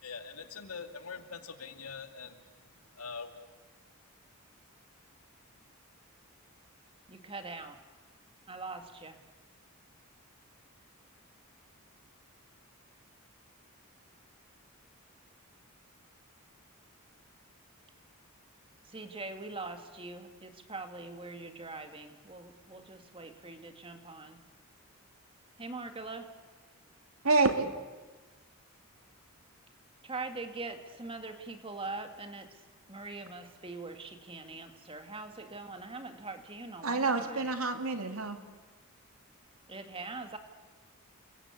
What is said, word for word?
Yeah, and it's in the, and we're in Pennsylvania, and uh, you cut out. I lost you. C J, we lost you. It's probably where you're driving. We'll, we'll just wait for you to jump on. Hey, Margola. Hey. Tried to get some other people up, and it's Maria must be where she can't answer. How's it going? I haven't talked to you in a long time. I know, it's been a hot minute, huh? It has.